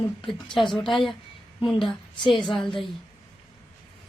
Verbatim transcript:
ਬੱਚਾ ਛੋਟਾ ਜਿਹਾ ਮੁੰਡਾ ਛੇ ਸਾਲ ਦਾ ਜੀ।